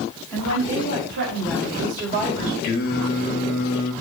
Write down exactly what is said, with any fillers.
And when daylight threatened them, the survivors...